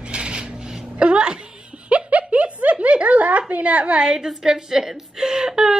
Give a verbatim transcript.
What? He's sitting here laughing at my descriptions. Uh,